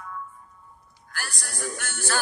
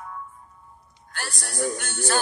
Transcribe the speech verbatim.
This is